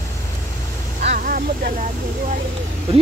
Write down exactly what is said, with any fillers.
Ah, mo dala